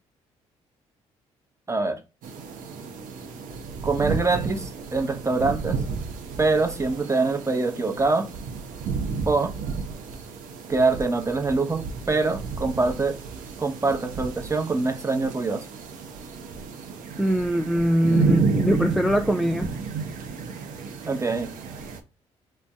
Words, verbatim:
A ver, comer gratis en restaurantes, pero siempre te dan el pedido equivocado. O quedarte en hoteles de lujo, pero comparte, compartes tu habitación con un extraño ruidoso. Mm, mm, yo prefiero la comida. Ok.